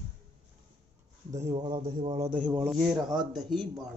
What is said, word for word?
दही वाड़ा दही वाड़ा दही वाड़ा, ये रहा दही वाड़ा।